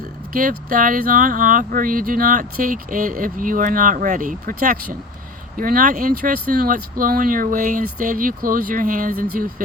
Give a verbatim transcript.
gift that is on offer. You do not take it if you are not ready. Protection. You're not interested in what's flowing your way. Instead, you close your hands into